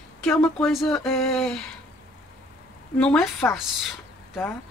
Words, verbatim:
que é uma coisa, é, não é fácil, tá?